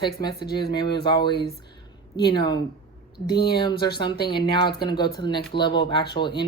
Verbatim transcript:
text messages. Maybe it was always, you know, D Ms or something, and now it's going to go to the next level of actual